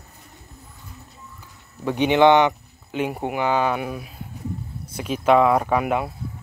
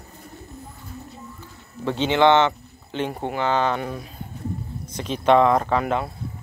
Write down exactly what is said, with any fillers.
Beginilah lingkungan sekitar kandang.